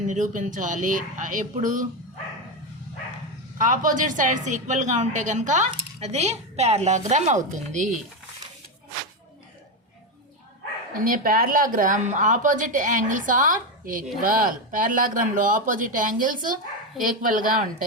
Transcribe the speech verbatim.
నిరూపించాలి. ఎప్పుడు opposite sides ఈక్వల్గా ఉంటే కనుక అది ప్యారలాగ్రామ్ అవుతుంది. In a ప్యారలాగ్రామ్ opposite angles are equal. ప్యారలాగ్రామ్లో opposite angles ఈక్వల్గా ఉంటాయి.